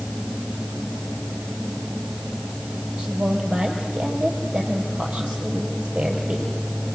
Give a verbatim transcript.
She won't bite the ended, definitely cautiously, very big.